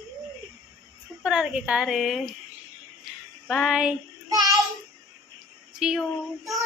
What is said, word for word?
சூப்பராக இருக்கு car. Bye. See you.